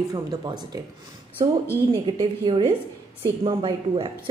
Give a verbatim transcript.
from the positive. So E negative here is sigma by two epsilon.